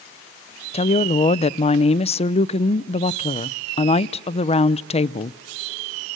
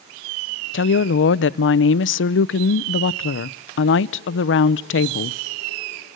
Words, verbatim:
Tell your lord that my name is Sir Lucan the butler, a knight of the Round Table.